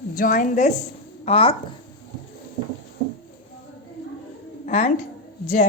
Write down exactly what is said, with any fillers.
join this arc and join.